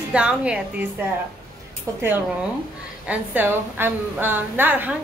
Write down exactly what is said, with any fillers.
Down here at this uh, hotel room, and so I'm uh, not hungry.